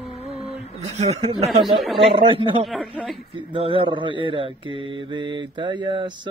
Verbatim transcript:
No, no, Rolls Royce no. No, no, Rolls Royce era que de talla